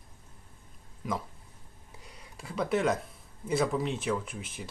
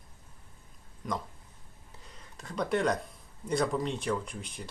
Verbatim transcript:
No. To chyba tyle. Nie zapomnijcie oczywiście